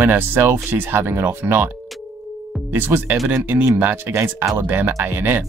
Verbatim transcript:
When herself, she's having an off night. This was evident in the match against Alabama A and M,